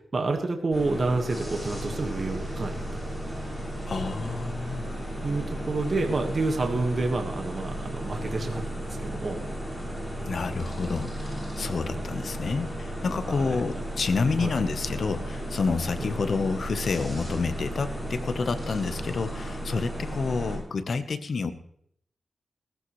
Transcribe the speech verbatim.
まあ、ある程度こう男性とか大人としての余裕もかなりあったあというところで、まあ、っていう差分で、まあ、あの、まあ、あの負けてしまったんですけども、あ、なるほど。そうだったんですね。なんかはい、こう、ちなみになんですけど、その先ほど不正を求めてたってことだったんですけど、それってこう、具体的に